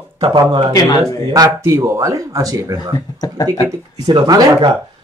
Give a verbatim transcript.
tapando la nariz, tío. Activo, ¿vale? Así es, verdad. Y se lo tira acá.